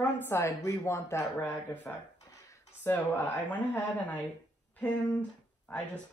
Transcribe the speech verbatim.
front side, we want that rag effect. So uh, I went ahead and I pinned, I just